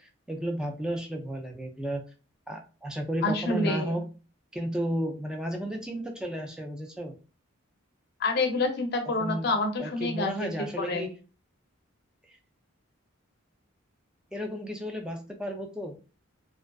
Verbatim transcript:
এগুলো ভাবলেও আসলে ভয় লাগে। এগুলা আ আশা করি কখনো না আসলেই। হোক। কিন্তু মানে মাঝে মধ্যে চিন্তা চলে আসে, বুঝেছো? আরে এগুলা চিন্তা করো তখন না তো। আমার তো আ কি শুনেই গা মনে হয় যে শিরশির আসলে করে। কি এরকম কিছু হলে বাঁচতে পারবো তো?